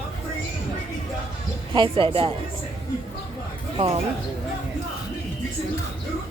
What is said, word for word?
ใครใส่ได้หอม